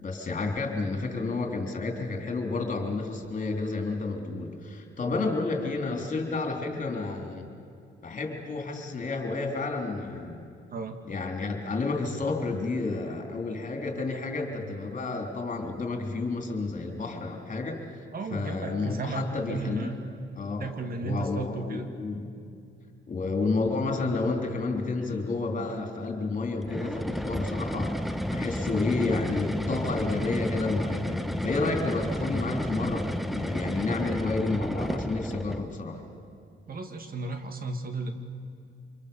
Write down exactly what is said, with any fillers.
بس عجبني، انا فاكر ان هو كان ساعتها كان حلو برضه، عملناه في صينيه كده زي ما انت ما بتقول. طب انا بقول لك ايه، انا الصيف ده على فكره انا بحبه، حاسس ان هي هوايه فعلا. اه. يعني هتعلمك الصبر دي اول حاجه، تاني حاجه انت بتبقى بقى طبعا قدامك فيو مثلا زي البحر او حاجه، اه، وتاكل فالموضوع سمك حتى بيخليك. وكده. اه تاكل من اللي و... انت اصطادته وكده. و... و- والموضوع مثلا لو انت كمان بتنزل جوه بقى في قلب الميه وكده، فالموضوع بصراحه تحسه ايه يعني، طاقه ايجابيه كده. فايه رايك تبقى تاخدني معاك في مره، يعني نعمل الهوايه دي مع بعض، عشان نفسي اجرب بصراحه. خلاص قشطة، انا رايح اصلا اصطاد